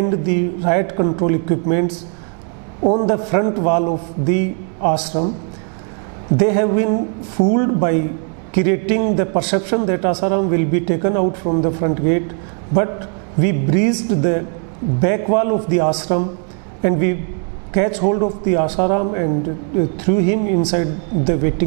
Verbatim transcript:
the riot control equipments on the front wall of the ashram. They have been fooled by creating the perception that ashram will be taken out from the front gate, but we breached the back wall of the ashram and we catch hold of the ashram and uh, threw him inside the waiting